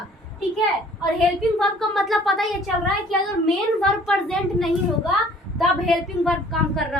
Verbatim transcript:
ठीक है। और हेल्पिंग वर्ब का मतलब पता ये चल रहा है कि अगर मेन वर्ब प्रेजेंट नहीं होगा तब हेल्पिंग वर्ब काम कर रहा